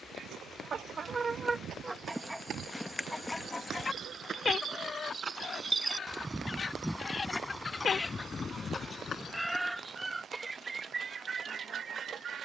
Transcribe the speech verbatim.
(no speech)